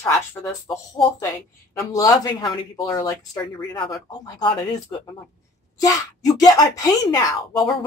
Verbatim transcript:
trash for this, the whole thing. And I'm loving how many people are like starting to read it now. They're like, oh my god, it is good. I'm like, yeah, you get my pain now. While we're